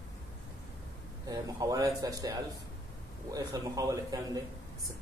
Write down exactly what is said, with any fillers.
محاولات فاشلة ألف، وآخر محاولة كاملة ستة